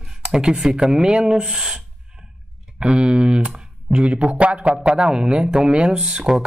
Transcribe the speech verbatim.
Aqui fica menos... Hum, dividir por quatro, quatro por cada um, né? Então, menos... Colocar